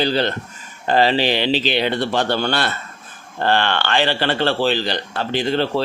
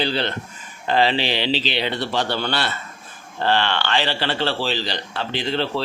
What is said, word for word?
கோயில்கள் இன்னைக்கு எடுத்து பார்த்தோம்னா ஆயிரக்கணக்கில் கோயில்கள் அப்படி இருக்கிற கோயில்